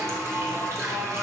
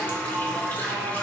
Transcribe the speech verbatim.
(no speech)